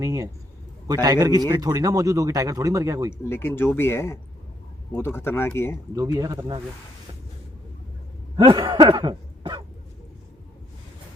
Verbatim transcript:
नहीं है कोई, टाइगर की स्पिरिट थोड़ी ना मौजूद होगी, टाइगर थोड़ी मर गया कोई। लेकिन जो भी है वो तो खतरनाक ही है, जो भी है खतरनाक है।